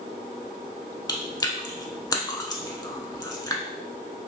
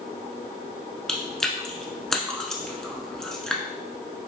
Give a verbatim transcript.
(no speech)